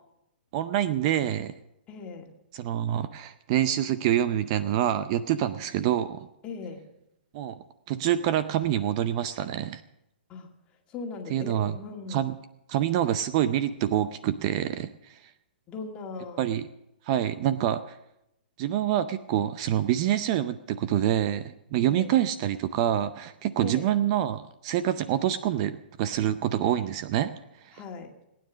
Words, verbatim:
オンラインで、ええ、その、電子書籍を読むみたいなのはやってたんですけど、ええ。もう途中から紙に戻りましたね。あ、そうなんってです。え、いうのは、うん。紙、紙の方がすごいメリットが大きくて、どんやっぱな、り、はい、なんか、自分は結構、そのビジネス書を読むってことで、まあ、読み返えしたりとか、結構え、自ええ、分の生活に落とし込んでとかすることが多いんですよね。はい。